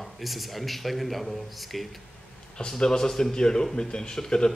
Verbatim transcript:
ist es anstrengend, aber es geht. Hast du da was aus dem Dialog mit den Stuttgarter